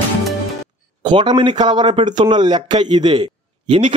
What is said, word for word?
కూటమిని కలవరపెడుతున్న లెక్క ఇదే. ఎన్నిక